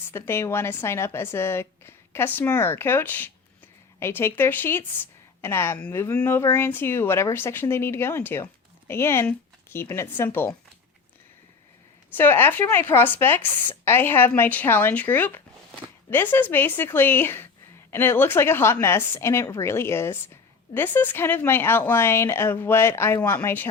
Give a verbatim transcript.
that they want to sign up as a customer or coach. I take their sheets and I move them over into whatever section they need to go into. Again, keeping it simple. So after my prospects, I have my challenge group. This is basically, and it looks like a hot mess, and it really is. This is kind of my outline of what I want my challenge